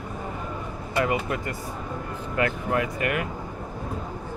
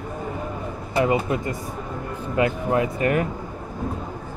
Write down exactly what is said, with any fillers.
I will put this back right here.